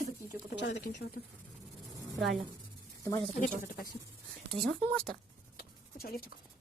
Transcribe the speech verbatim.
Закінчую, почали закінчувати. Реально. Ти майже закінчила. Лівчик затопився. Ти візьми фломастер. Почав лівчик.